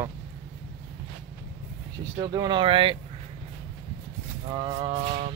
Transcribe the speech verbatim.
She's still doing all right. Um,